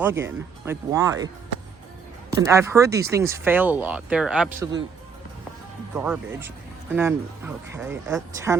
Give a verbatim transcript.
plug-in. Like, why? And I've heard these things fail a lot. They're absolute garbage. And then, okay, at ten